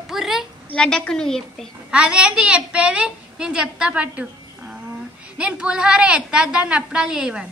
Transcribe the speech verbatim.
చెప్పుర్రి లడ్డక్క నువ్వు చెప్పే. అదేంటి చెప్పేది? నేను చెప్తా పట్టు. నేను పులిహోర ఎత్తా, దాన్ని అప్పుడాలు చేయవాను.